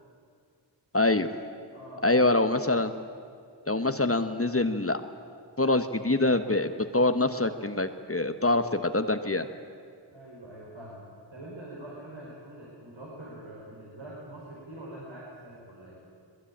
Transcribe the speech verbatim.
ايوه. ايوه لو مثلا لو مثلا نزل فرص جديدة ب- بتطور نفسك انك تعرف تبقى تقدم فيها. ايوه ايوه فاهمك. طب انت دلوقتي مثلا الشغل متوفر بالنسبه لك في مصر كتير، ولا انت عايز تسافر، ولا ايه؟